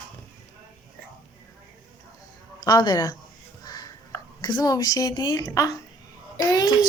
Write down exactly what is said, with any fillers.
Al Deren. Kızım o bir şey değil. Ah. Tut.